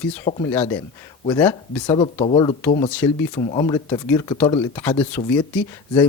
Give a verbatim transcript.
تنفيذ حكم الإعدام، وده بسبب تورط توماس شيلبي في مؤامرة تفجير قطار الاتحاد السوفيتي زي